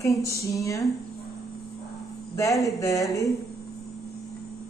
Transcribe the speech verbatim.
quentinha, dele dele.